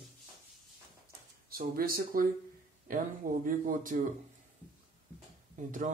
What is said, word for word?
So basically n will be equal to internal